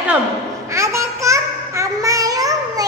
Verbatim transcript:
Come.